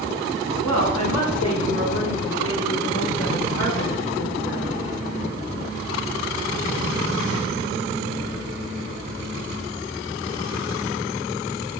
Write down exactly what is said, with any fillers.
Well, I must say you are working with the department.